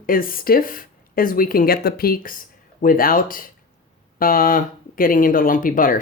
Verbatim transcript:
as stiff as we can get the peaks without uh, getting into lumpy butter.